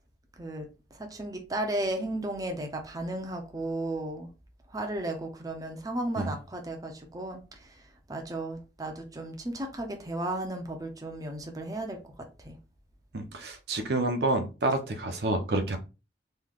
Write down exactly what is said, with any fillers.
그 사춘기 딸의 행동에 내가 반응하고 화를 내고 그러면 상황만 음. 악화돼가지고 맞아. 나도 좀 침착하게 대화하는 법을 좀 연습을 해야 될 것 같아. 음, 지금 한번 딸한테 가서 그렇게